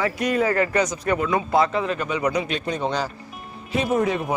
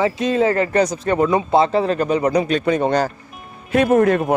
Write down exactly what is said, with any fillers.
கீழே இருக்க சப்ஸ்கிரைப் பண்ணணும், பக்கத்தில் இருக்க பெல் பட்டனும் கிளிக் பண்ணிக்கோங்க. இப்போ வீடியோக்கு